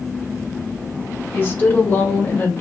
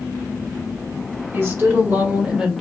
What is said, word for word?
He stood alone in a